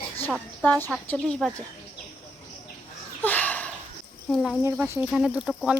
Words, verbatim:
সাতটা সাতচল্লিশ বাজে। এই লাইনের পাশে এখানে দুটো কল